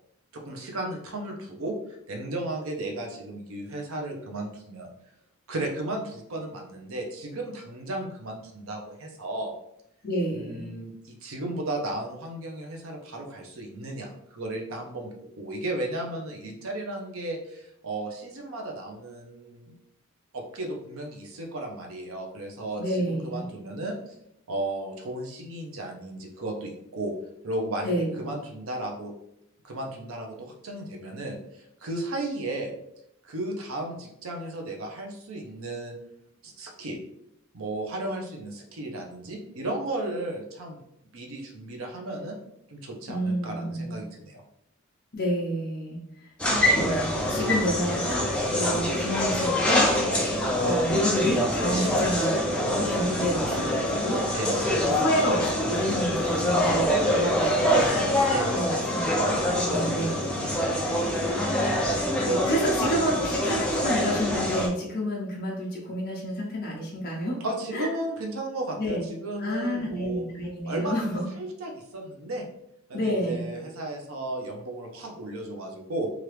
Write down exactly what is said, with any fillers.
조금 시간을 텀을 두고 냉정하게 내가 지금 이 회사를 그만두면 그래 그만둘 거는 맞는데 지금 당장 그만둔다고 해서 네. 음 이 지금보다 나은 환경의 회사를 바로 갈 수 있느냐 그거를 일단 한번 보고 이게 왜냐하면은 일자리라는 게 어 시즌마다 나오는 업계도 분명히 있을 거란 말이에요. 그래서 지금 네. 그만두면은 어 좋은 시기인지 아닌지 그것도 있고 그러고 만약에 네. 그만둔다라고 그만둔다라고 또 확정이 되면은 그 사이에 그다음 직장에서 내가 할 수 있는 스 스킬 뭐 활용할 수 있는 스킬이라든지 이런 거를 참 미리 준비를 하면은 좀 좋지 않을까라는 생각이 음. 드네요. 네. 어 지금 내가 딱 그 그만둘 때 어 내가 다음 직장을 어떻게 하게 됐을 때 어 후회가 없이 좀 더 잘 돌아갈 것 같은데 어 그래서 지금은 혹시 하시는 건 아니신가요? 지금은 그만둘지 고민하시는 상태는 아니신가요? 아 지금은 괜찮은 것 같아요. 네. 아 지금은 네. 뭐 얼마 전에 다행이네요. 살짝 있었는데 근데 네. 이제 회사에서 연봉을 확 올려줘 가지고